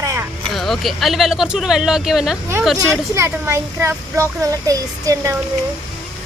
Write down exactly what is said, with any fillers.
Okay, അല്ല വെള്ളം കുറച്ചുകൂടി വെള്ളമാക്കിയ പിന്നെ കുറച്ചുകൂടി മൈൻക്രാഫ്റ്റ് ബ്ലോക്ക് നല്ല ടേസ്റ്റ് ഉണ്ടാവുന്നു.